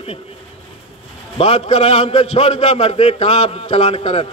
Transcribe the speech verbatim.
बात कर रहे हैं हमको छोड़ दे मर्दे, कहाँ चलान करे।